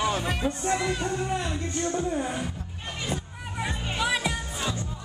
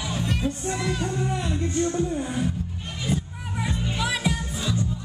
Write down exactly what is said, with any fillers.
Well, Stephanie, turn around and get you a balloon.